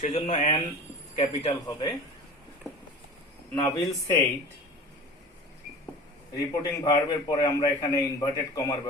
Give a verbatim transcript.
সেজন্য N capital হবে। Nabil said reporting ভার্বের পরে আমরা এখানে ইনভার্টেড কমার